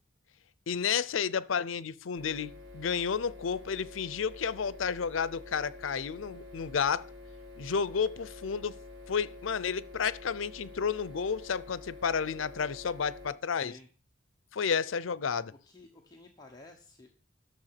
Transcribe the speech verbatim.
E nessa ida pra linha de fundo, ele ganhou no corpo, ele fingiu que ia voltar a jogada, o cara caiu no, no gato, jogou pro fundo, foi... Mano, ele praticamente entrou no gol, sabe quando você para ali na trave e só bate pra trás? Sim. Foi essa a jogada. O que, o que me parece